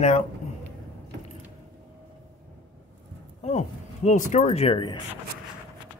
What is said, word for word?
Now, oh, a little storage area.